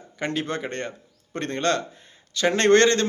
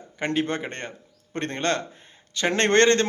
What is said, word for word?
கண்டிப்பாக கிடையாது. புரியுதுங்களா? சென்னை உயர்நீதிமன்றம்